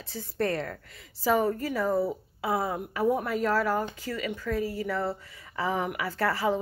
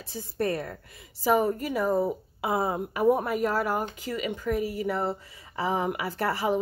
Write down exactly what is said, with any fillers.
to spare. So, you know, um, I want my yard all cute and pretty, you know. Um, I've got Halloween